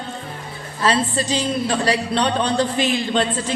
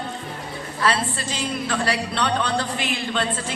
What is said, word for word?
and sitting like not on the field but sitting